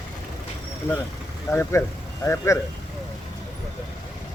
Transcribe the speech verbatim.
Beneran? Sayap ger, sayap ger.